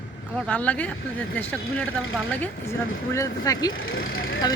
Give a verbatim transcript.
আমার ভালো লাগে, আপনাদের দেশটা কুমিল্লাটা আমার ভালো লাগে, এই জন্য আমি কুমিল্লাতে থাকি। আমি